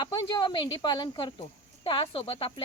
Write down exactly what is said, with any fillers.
आपण जेव्हा मेंढी पालन करतो त्यासोबत आपल्या